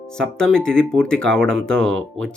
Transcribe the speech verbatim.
సప్తమి తిథి పూర్తి కావడంతో వచ్చే